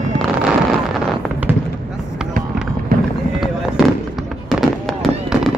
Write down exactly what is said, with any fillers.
Das ist krass. Nee, weiß ich nicht.